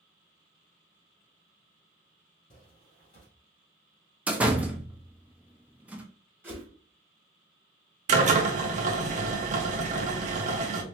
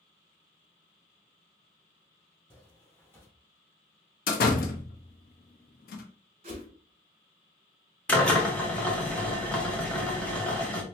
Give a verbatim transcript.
(no speech)